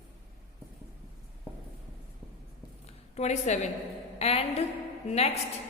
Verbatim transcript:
twenty-seven. And next